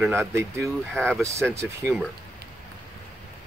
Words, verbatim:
or not, they do have a sense of humor.